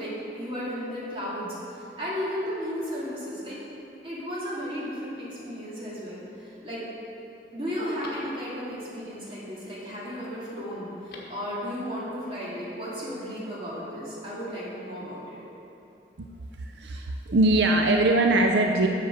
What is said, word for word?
like even in the clouds and even the moon surfaces. Like it was a very different experience as well. Like, do you have any kind of experience like this? Like, have you ever flown, or do you want to fly? Like, what's your dream about this? I would like to know about it. Yeah, everyone has a dream.